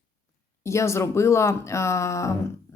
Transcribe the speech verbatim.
я зробила